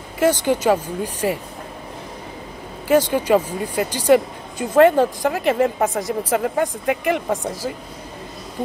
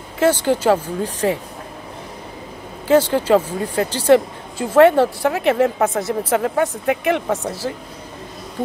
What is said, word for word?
Qu'est-ce que tu as voulu faire? Qu'est-ce que tu as voulu faire? Tu sais, tu voyais, donc, tu savais qu'il y avait un passager, mais tu ne savais pas c'était quel passager.